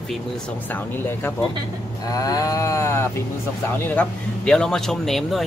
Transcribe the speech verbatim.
ฝีมือสองสาวนี่เลยครับผมอ่าฝีมือสองสาวนี่เลยครับเดี๋ยวเรามาชมเนมด้วย